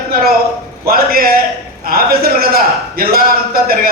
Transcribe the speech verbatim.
వాళ్ళకి ఆఫీసర్లు కదా జిల్లా అంతా తిరగాలి.